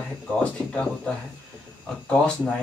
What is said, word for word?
है cos theta होता है और cos नाइन्टी